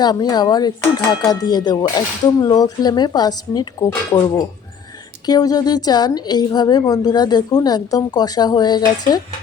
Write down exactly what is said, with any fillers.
আমি আবার একটু ঢাকা দিয়ে দেব। একদম লো ফ্লেমে পাঁচ মিনিট কুক করব। কেউ যদি চান এইভাবে বন্ধুরা দেখুন একদম কষা হয়ে গেছে।